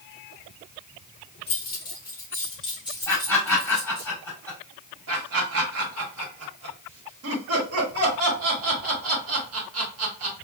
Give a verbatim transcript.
(no speech)